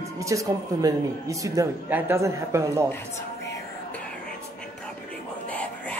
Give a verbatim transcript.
He just complimented me. You should know, that doesn't happen a lot. That's a rare occurrence and probably will never happen.